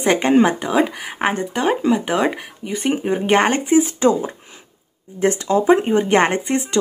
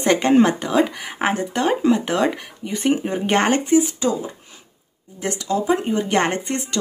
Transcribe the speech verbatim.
second method, and the third method using your Galaxy Store. Just open your Galaxy Store.